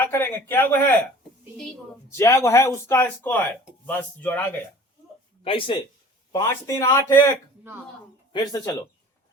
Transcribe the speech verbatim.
क्या करेंगे, क्या वो है, जैग है उसका स्क्वायर, बस जोड़ा गया। कैसे, पांच तीन आठ एक, फिर से चलो